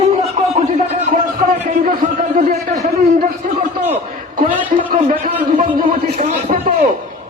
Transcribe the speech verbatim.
তিন লক্ষ কোটি টাকা খরচ করে কেন্দ্রীয় সরকার যদি একটা হেভি ইন্ডাস্ট্রি করতো, কয়েক লক্ষ বেকার যুবক যুবতী কাজ পেত,